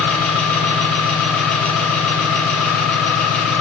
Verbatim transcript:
(no speech)